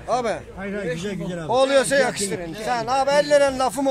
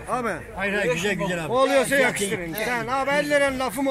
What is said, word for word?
Abi. Hayır hayır güzel güzel abi. Oluyorsa yakıştırın. Sen abi ellerin lafım